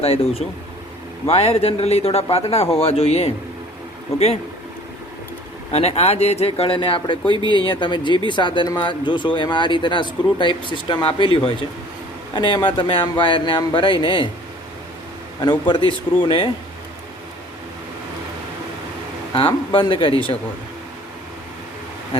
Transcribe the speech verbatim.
બતાવી દઉં છું. વાયર જનરલી થોડા પાતળા હોવા જોઈએ. ઓકે, અને આ જે છે કળને આપણે કોઈ બી અહીંયા તમે જે બી સાધનમાં જોશો એમાં આ રીતના સ્ક્રૂ ટાઈપ સિસ્ટમ આપેલી હોય છે અને એમાં તમે આમ વાયરને આમ ભરાઈને અને ઉપરથી સ્ક્રૂને આમ બંધ કરી શકો છો.